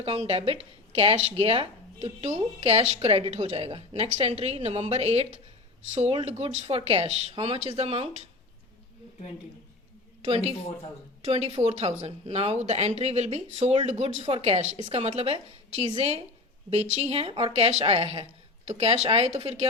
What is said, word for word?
Account debit, cash गया तो to cash credit हो जाएगा। Next entry November eighth, sold goods for cash, how much is the amount? Twenty four thousand. Now the entry will be sold goods for cash, इसका मतलब है चीजें बेची हैं और कैश आया है, तो कैश आए तो फिर क्या